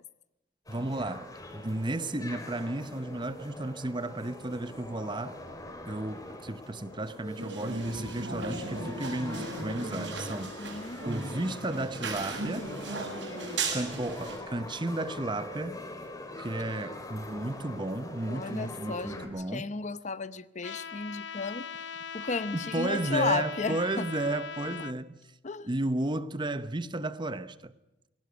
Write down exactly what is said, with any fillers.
Vamos lá. Nesse, né, para mim, são os melhores restaurantes em Guarapari, que toda vez que eu vou lá, eu, tipo assim, praticamente eu gosto desses restaurantes que ficam bem organizados. São o Vista da Tilápia, Canto, Cantinho da Tilápia, que é muito bom, muito, Olha muito, só, muito, gente, muito bom. Quem não gostava de peixe, me indicando o Cantinho pois da Tilápia. É, pois é, pois é. E o outro é Vista da Floresta.